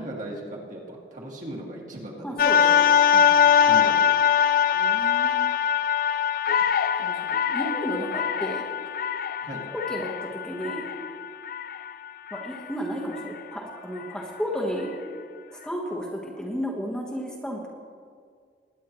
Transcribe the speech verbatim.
何が大事かってやっぱ楽しむのが一番だと思います。日本の中って飛行機が乗った時に、まあ、今ないかもしれない。パ、あのパスポートにスタンプを押す時ってみんな同じスタンプ